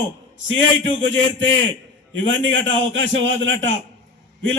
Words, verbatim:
CI టూకు చేరితే ఇవన్నీ గట అవకాశవాదులట.